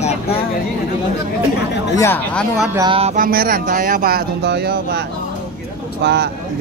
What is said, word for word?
Iya, anu ada pameran saya Pak Tuntoyo, Pak Pak